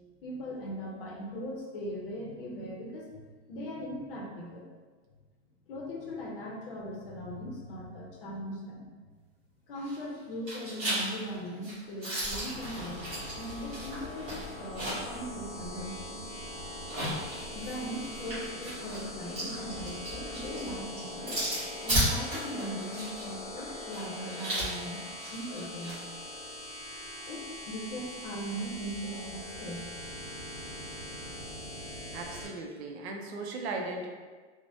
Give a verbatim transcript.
People end up buying clothes they rarely wear because they are impractical. Clothing should adapt to our surroundings, not uh, challenge them. Comfort rooted in environment creates long-term health, and this encourages uh, confidence and benefits. Brands first prefer clothing and lifestyle, they last longer, and fashion remains comfort rather than indulgence. It reflects harmony instead of excess. Absolutely. And social identity